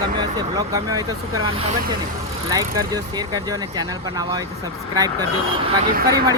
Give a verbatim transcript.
ગમ્યો હશે, બ્લોગ ગમ્યો હોય તો શું કરવાનું ખબર છે ને, લાઈક કરજો, શેર કરજો અને ચેનલ પર નવા હોય તો સબસ્ક્રાઈબ કરજો. બાકી ફરી મળીશું.